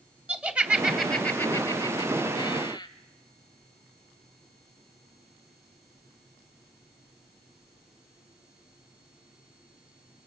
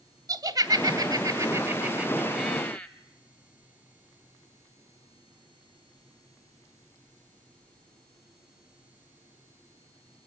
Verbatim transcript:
(no speech)